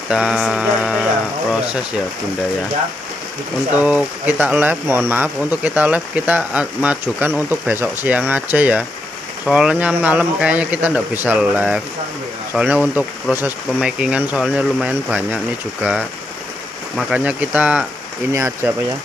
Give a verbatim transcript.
kita proses ya Bunda ya. Untuk kita live, mohon maaf, untuk kita live kita majukan untuk besok siang aja ya, soalnya malam kayaknya kita nggak bisa live, soalnya untuk proses pemakingan soalnya lumayan banyak nih juga, makanya kita ini aja apa ya,